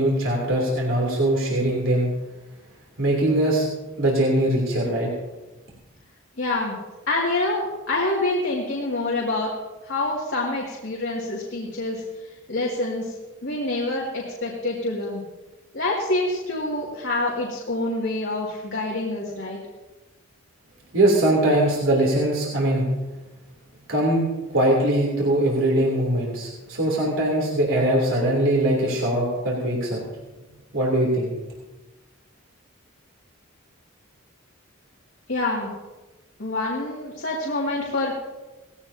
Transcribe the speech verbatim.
new chapters and also sharing them, making us the journey richer, right? Yeah, and you know, I have been thinking more about how some experiences teach us lessons we never expected to learn. Life seems to have its own way of guiding us, right? Yes, sometimes the lessons, I mean, come quietly through everyday movements. So sometimes they arrive suddenly like a shock that wakes up. What do you think? Yeah, one such moment for